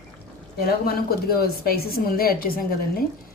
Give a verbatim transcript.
ఎలాగో మనం కొద్దిగా స్పైసెస్ ముందే యాడ్ చేసాం కదండి,